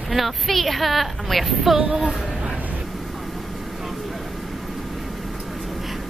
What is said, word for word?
and our feet hurt and we are full.